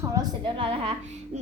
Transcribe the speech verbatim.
ของเราเสร็จแล้วนะคะ